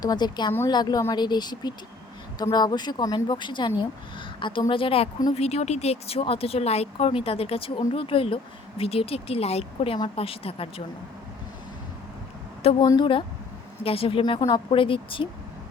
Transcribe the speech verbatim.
তোমাদের কেমন লাগলো আমার এই রেসিপিটি তোমরা অবশ্যই কমেন্ট বক্সে জানিও। আর তোমরা যারা এখনও ভিডিওটি দেখছো অথচ লাইক করোনি, তাদের কাছে অনুরোধ রইল ভিডিওটি একটি লাইক করে আমার পাশে থাকার জন্য। তো বন্ধুরা, গ্যাসের ফ্লেম এখন অফ করে দিচ্ছি।